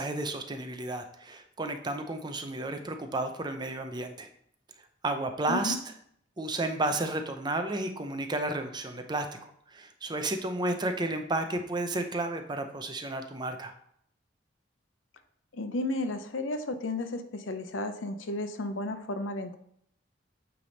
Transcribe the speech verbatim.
de sostenibilidad, conectando con consumidores preocupados por el medio ambiente. Aguaplast usa envases retornables y comunica la reducción de plástico. Su éxito muestra que el empaque puede ser clave para posicionar tu marca. Y dime, ¿las ferias o tiendas especializadas en Chile son buena forma de